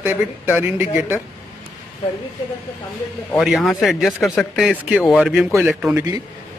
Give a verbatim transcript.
Turn indicator और यहाँ से एडजस्ट कर सकते हैं इसके ओ आर बी एम को इलेक्ट्रॉनिकली।